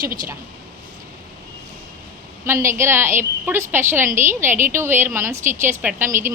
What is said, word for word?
చూపించరా. మన దగ్గర ఎప్పుడు స్పెషల్ అండి, రెడీ టు వేర్ మనం స్టిచ్ చేసి పెడతాం. ఇది